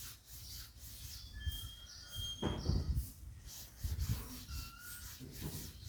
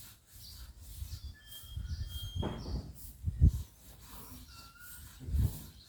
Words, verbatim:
(no speech)